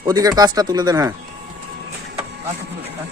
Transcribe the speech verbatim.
ওদিকের কাজটা তুলে দেন। হ্যাঁ,